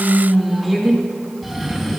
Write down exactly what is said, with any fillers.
Muted.